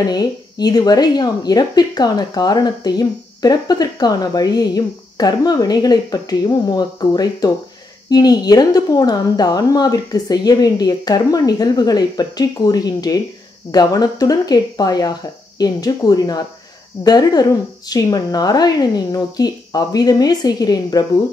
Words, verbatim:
இதுவரை யாம் இறப்பிற்கான காரணத்தையும் பிறப்பதற்கான வழியையும் கர்ம வினைகளை பற்றியும் உமக்கு உரைத்தோம். இனி இறந்து போன அந்த ஆன்மாவிற்கு செய்ய வேண்டிய கர்ம நிகழ்வுகளை பற்றி கூறுகின்றேன், கவனத்துடன் கேட்பாயாக என்று கூறினார். கருடரும் ஸ்ரீமன் நாராயணனை நோக்கி, அவ்விதமே செய்கிறேன் பிரபு